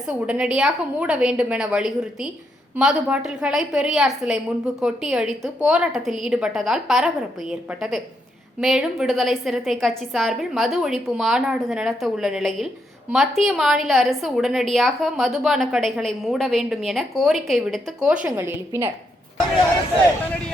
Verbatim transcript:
அரசு உடனடியாக மூட வேண்டும் என வலியுறுத்தி மது பாட்டில்களை பெரியார் சிலை முன்பு கொட்டி அழித்து போராட்டத்தில் ஈடுபட்டதால் பரபரப்பு ஏற்பட்டது. மேலும் விடுதலை சிறுத்தை கட்சி சார்பில் மது ஒழிப்பு மாநாடு நடத்த உள்ள நிலையில் மத்திய மாநில அரசு உடனடியாக மதுபான கடைகளை மூட வேண்டும் என கோரிக்கை விடுத்து கோஷங்கள் எழுப்பினர்.